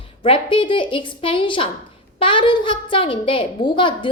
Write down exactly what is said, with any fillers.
rapid expansion, 빠른 확장인데 뭐가